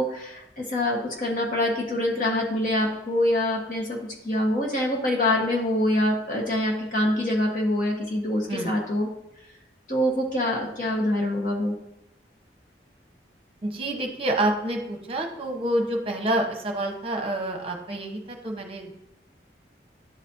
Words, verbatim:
ऐसा कुछ करना पड़ा कि तुरंत राहत मिले आपको या आपने ऐसा कुछ किया हो, चाहे वो परिवार में हो या अ, चाहे आपके काम की जगह पे हो या किसी दोस्त के हुँ। साथ हो, तो वो क्या क्या उदाहरण होगा वो? जी, देखिए आपने पूछा तो वो जो पहला सवाल था अ, आपका यही था तो मैंने